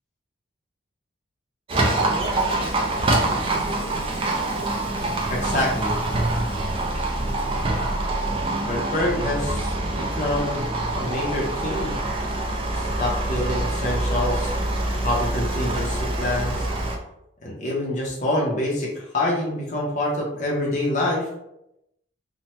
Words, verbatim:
Exactly. But bird has become a major theme. Stop building essentials, having contingency plans, and even just knowing basic hygiene become part of everyday life.